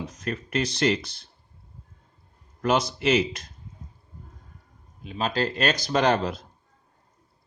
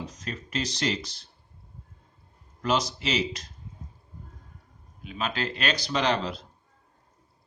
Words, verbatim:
fifty-six plus eight માટે x બરાબર